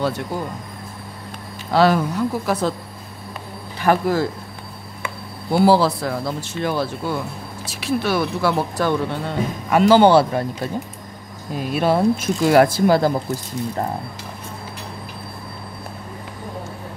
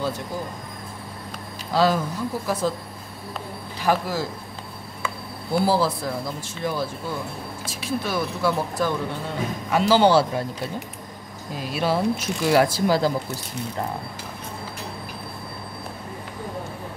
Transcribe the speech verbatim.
가지고 아유 한국 가서 닭을 못 먹었어요. 너무 질려가지고 치킨도 누가 먹자 그러면은 안 넘어가더라니까요. 예, 이런 죽을 아침마다 먹고 있습니다.